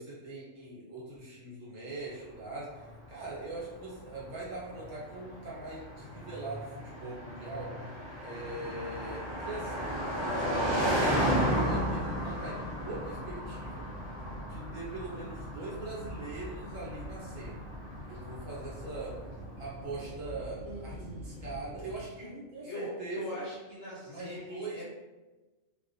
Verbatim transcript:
você tem outros times do México, da Ásia. Cara, eu acho que você, vai dar pra notar como tá mais desnivelado o futebol mundial. É, porque assim, uma perspectiva de ter pelo menos dois brasileiros ali nascendo. Eu vou fazer essa aposta arriscada. Eu acho que um com certeza. Eu, eu acho que nasceu.